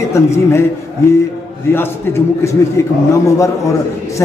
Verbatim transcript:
तंजीम है, ये रियासत जम्मू कश्मीर की एक नामवर और